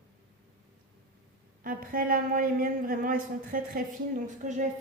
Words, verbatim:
Après là, moi les miennes vraiment elles sont très très fines, donc ce que je vais